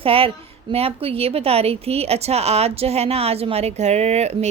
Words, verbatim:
खैर मैं आपको ये बता रही थी, अच्छा आज जो है ना, आज हमारे घर